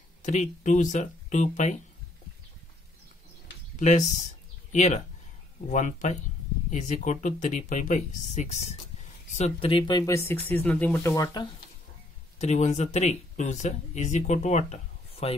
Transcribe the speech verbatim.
three twos are two pi plus here one pi is equal to three pi by six. So three pi by six is nothing but a what? three ones are three, twos are is equal to what? five